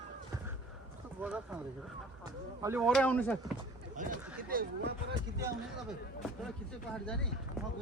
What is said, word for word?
अलि ओरै आउनु छ किते वडा पर किते आउने तपाईँ तर किते पहाड जाने